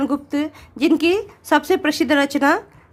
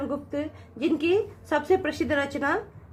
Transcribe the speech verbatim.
गुप्त, जिनकी सबसे प्रसिद्ध रचना